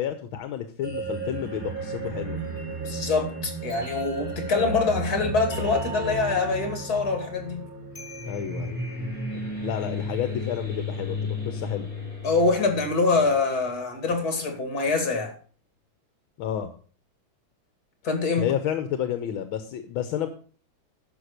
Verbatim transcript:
واتعملت فيلم، فالفيلم بيبقى قصته حلوه. بالظبط يعني، وبتتكلم برضه عن حال البلد في الوقت ده اللي هي ايام الثوره والحاجات دي. ايوه ايوه، لا لا الحاجات دي فعلا بتبقى حلوه، بتبقى قصه حلوه. اه واحنا بنعملوها عندنا في مصر مميزه يعني. اه فانت ايه هي ممكن؟ فعلا بتبقى جميله، بس بس انا